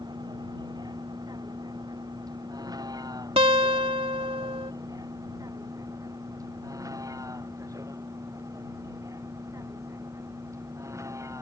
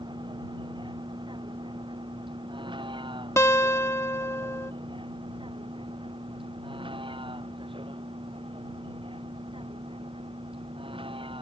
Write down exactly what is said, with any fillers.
(no speech)